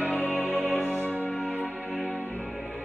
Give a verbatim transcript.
(no speech)